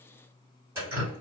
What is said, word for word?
(no speech)